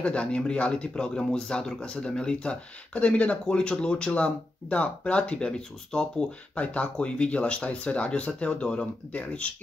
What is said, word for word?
Danijem reality programu Zadruga sedam Elita, kada je Miljana Kolić odlučila da prati bebicu u stopu, pa je tako i vidjela šta je sve radio sa Teodorom Delić.